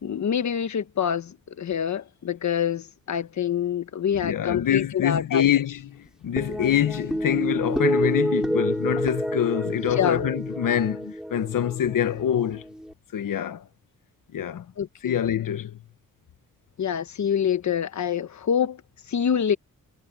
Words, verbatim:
Maybe we should pause here because I think we had Yeah, this completed this our target. age this age thing will offend many people, not just girls. It also Yeah. offends men when some say they are old. So yeah, yeah. See Okay. ya later. Yeah. See you later. I hope see you later.